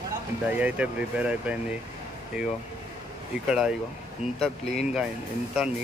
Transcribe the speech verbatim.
Die అయితే prepare అయిపోయింది. ఇగో ఇక్కడ ఇగో ఎంత క్లీన్గా అయింది, ఎంత